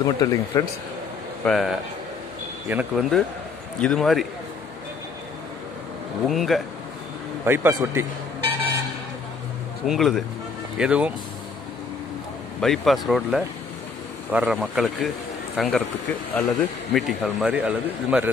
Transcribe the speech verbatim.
இது மட்டும் இல்லைங்க ஃப்ரெண்ட்ஸ், இப்போ எனக்கு வந்து இது மாதிரி உங்கள் பைபாஸ் ஒட்டி உங்களுது எதுவும் பைபாஸ் ரோட்டில் வர்ற மக்களுக்கு தங்கறதுக்கு அல்லது மீட்டிங் ஹால் மாதிரி அல்லது இது மாதிரி